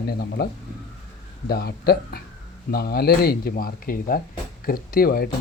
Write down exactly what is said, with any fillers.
പിന്നെ നമ്മൾ ഡാട്ട് നാലര ഇഞ്ച് മാർക്ക് ചെയ്താൽ കൃത്യമായിട്ട്